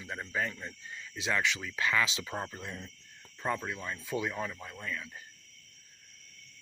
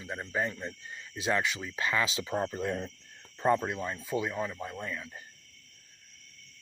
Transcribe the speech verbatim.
that embankment is actually past the property line, property line fully onto my land.